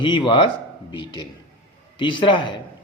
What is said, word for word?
He was beaten. तीसरा है